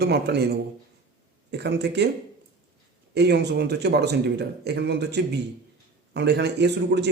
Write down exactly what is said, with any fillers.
তো মাপটা নিয়ে নেব। এখান থেকে এই অংশ পর্যন্ত হচ্ছে বারো সেন্টিমিটার, এখান পর্যন্ত হচ্ছে বি। আমরা এখানে এ শুরু করেছি,